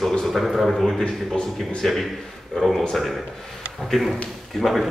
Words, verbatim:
tak práve dvojitejšie posúky musia byť rovno osadené. A keď, keď máme